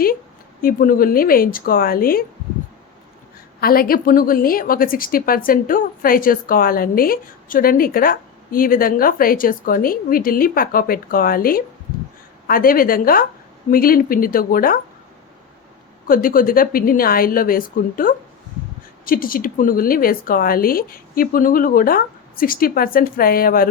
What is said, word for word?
ఈ పునుగుల్ని వేయించుకోవాలి. అలాగే పునుగుల్ని ఒక సిక్స్టీ పర్సెంట్ ఫ్రై చేసుకోవాలండి. చూడండి ఇక్కడ ఈ విధంగా ఫ్రై చేసుకొని వీటిల్ని పక్కకు పెట్టుకోవాలి. అదేవిధంగా మిగిలిన పిండితో కూడా కొద్ది కొద్దిగా పిండిని ఆయిల్లో వేసుకుంటూ చిట్టి చిట్టి పునుగుల్ని వేసుకోవాలి. ఈ పునుగులు కూడా సిక్స్టీ పర్సెంట్ ఫ్రై అయ్యే వరకు